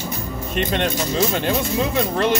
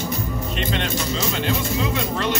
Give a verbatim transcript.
keeping it from moving. It was moving really